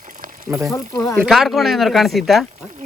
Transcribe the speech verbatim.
ಮತ್ತೆ ಕಾಡ್ಕೊಂಡು ಏನಾದ್ರು ಕಾಣಿಸಿತ್ತಾ?